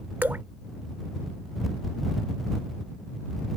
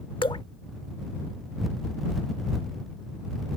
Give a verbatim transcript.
(no speech)